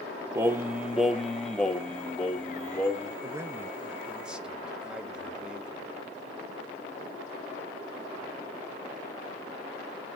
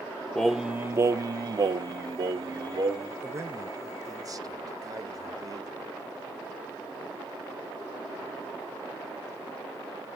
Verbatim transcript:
Boom, boom, boom, boom, boom. A remnant of instinct guided her behavior.